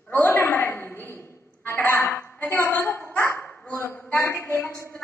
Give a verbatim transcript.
roll number అనేది అక్కడ ప్రతి ఒక్కరికి ఒక్కొక్క రోల్ ఉంటుంది కాబట్టి ఇక్కడ ఏమని చెప్తున్నారు